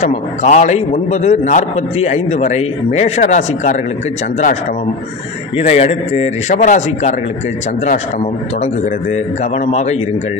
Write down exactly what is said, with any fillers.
அஷ்டமம் காலை ஒன்பது நாற்பத்தி ஐந்து வரை மேஷ ராசிக்காரர்களுக்கு சந்திராஷ்டமம். இதை அடுத்து ரிஷபராசிக்காரர்களுக்கு சந்திராஷ்டமம் தொடங்குகிறது. கவனமாக இருங்கள்.